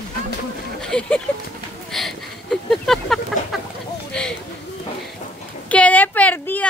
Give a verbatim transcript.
Quedé perdida.